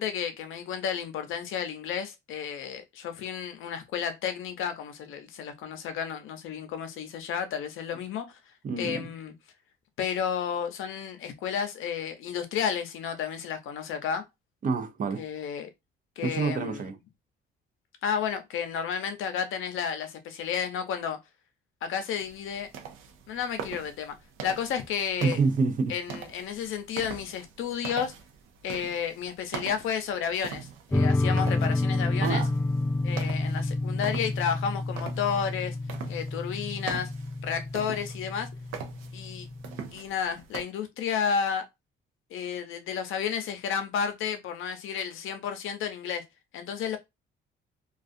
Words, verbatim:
Que, que me di cuenta de la importancia del inglés. Eh, yo fui en una escuela técnica, como se, le- se las conoce acá, no, no sé bien cómo se dice allá, tal vez es lo mismo. Mm, Em, pero son escuelas eh, industriales, si no, también se las conoce acá. ah, vale. eh, Nosotros no que, tenemos aquí. em, ah, bueno, que normalmente acá tenés la- las especialidades, ¿no? Cuando acá se divide. No, no me quiero ir de tema. La cosa es que en, en ese sentido, en mis estudios, eh, mi especialidad fue sobre aviones. Eh, hacíamos reparaciones de aviones Ah, eh, en la secundaria y trabajamos con motores, eh, turbinas, reactores y demás. Y, y nada, la industria eh, de, de los aviones es gran parte, por no decir el cien por ciento en inglés. Entonces,